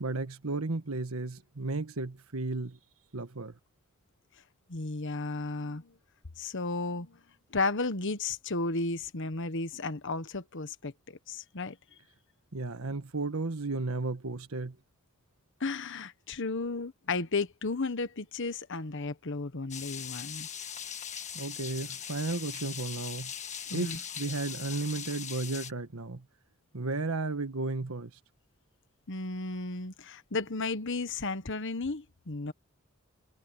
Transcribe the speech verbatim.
but exploring places makes it feel fluffer. Yeah. So travel gives stories, memories, and also perspectives, right? Yeah, and photos you never posted. True. I take two hundred pictures and I upload only one. Okay, final question for now. If we had unlimited budget right now, where are we going first? Mm, that might be Santorini? No.